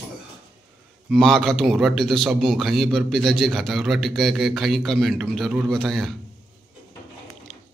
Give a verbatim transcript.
माँ खातूँ रोटी तो सब खाई, पर पिताजी खाता रोटी कह के खाई, कमेंट में ज़रूर बताएं।